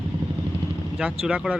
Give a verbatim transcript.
যা চূড়া করার